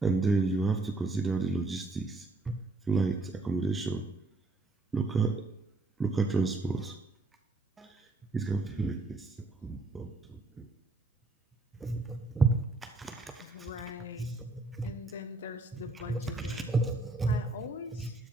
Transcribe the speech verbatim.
And then you have to consider the logistics, flight, accommodation, local local transport. It can feel like a second thought. Right. And then there's the budget. I always